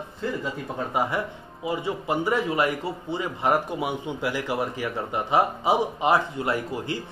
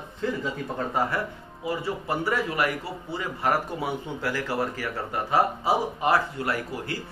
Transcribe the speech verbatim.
फिर गति पकड़ता है और जो पंद्रह जुलाई को पूरे भारत को मानसून पहले कवर किया करता था, अब आठ जुलाई को ही